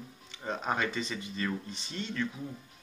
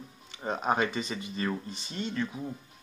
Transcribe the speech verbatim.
euh, arrêter cette vidéo ici. Du coup,